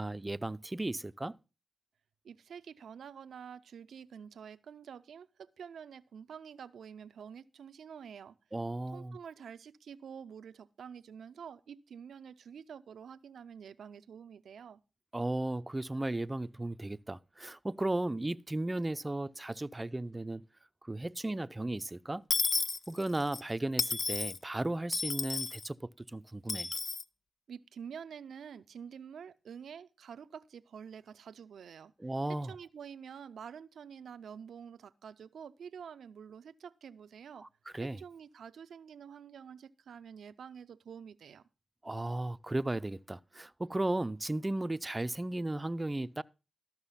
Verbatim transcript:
아, 예방 팁이 있을까? 잎색이 변하거나 줄기 근처에 끈적임, 흙 표면에 곰팡이가 보이면 병해충 신호예요. 어, 통풍을 잘 시키고 물을 적당히 주면서 잎 뒷면을 주기적으로 확인하면 예방에 도움이 돼요. 어, 그게 정말 예방에 도움이 되겠다. 어, 그럼 잎 뒷면에서 자주 발견되는 그 해충이나 병이 있을까? 혹여나 발견했을 때 바로 할 수 있는 대처법도 좀 궁금해. 잎 뒷면에는 진딧물, 응애, 가루깍지 벌레가 자주 보여요. 와, 해충이 보이면 마른 천이나 면봉으로 닦아주고 필요하면 물로 세척해 보세요. 그래. 해충이 자주 생기는 환경을 체크하면 예방에도 도움이 돼요. 아, 그래 봐야 되겠다. 어, 그럼 진딧물이 잘 생기는 환경이 딱